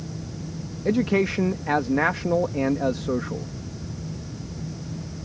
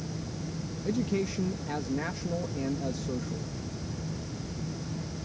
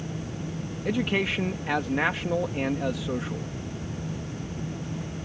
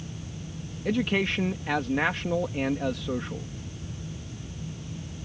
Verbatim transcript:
Education as national and as social.